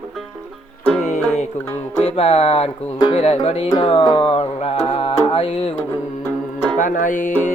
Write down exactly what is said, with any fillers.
นี่กุ้งเป็ดบ้านกุ้งเป็ดได้บ่ดีน้องลาอายุปานอายุ